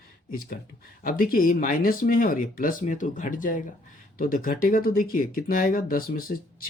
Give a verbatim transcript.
is equal to, अब देखिए ये माइनस में है और ये प्लस में है तो घट जाएगा, तो घटेगा तो देखिए कितना आएगा, दस में से